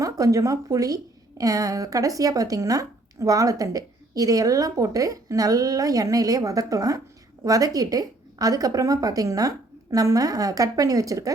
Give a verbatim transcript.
கொஞ்சமாக புளி, கடைசியாக பார்த்திங்கன்னா வாழைத்தண்டு, இதையெல்லாம் போட்டு நல்லா எண்ணெயிலே வதக்கலாம். வதக்கிட்டு அதுக்கப்புறமா பார்த்திங்கன்னா நம்ம கட் பண்ணி வச்சுருக்க